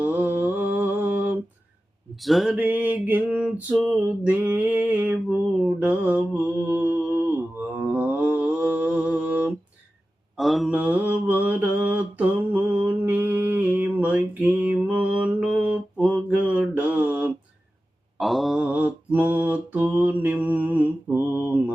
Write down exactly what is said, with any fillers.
జరిగించు దేవుడవు అనవరతము నీ మహిమను పొగడ ఆత్మతో నింపు